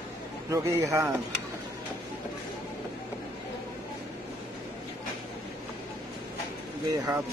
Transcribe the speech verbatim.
जो कि हाँ ये हाथ